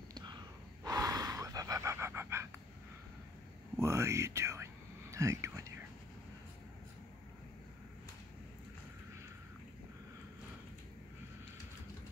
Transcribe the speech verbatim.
What are you doing? How you doing here?